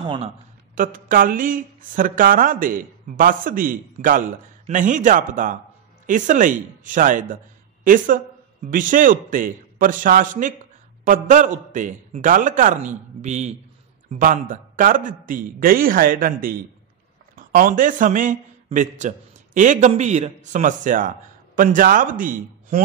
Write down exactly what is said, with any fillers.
ਹੁਣ ਤਤਕਾਲੀ ਸਰਕਾਰਾਂ ਦੇ ਬਸ ਦੀ ਗੱਲ ਨਹੀਂ ਜਾਪਦਾ। ਇਸ ਲਈ ਸ਼ਾਇਦ ਇਸ ਵਿਸ਼ੇ ਉੱਤੇ ਪ੍ਰਸ਼ਾਸਨਿਕ ਪੱਧਰ ਉੱਤੇ ਗੱਲ ਕਰਨੀ ਵੀ ਬੰਦ ਕਰ ਦਿੱਤੀ ਗਈ ਹੈ। ਡੰਡੀ ਆਉਂਦੇ ਸਮੇਂ ਵਿੱਚ ਇਹ ਗੰਭੀਰ ਸਮੱਸਿਆ ਪੰਜਾਬ ਦੀ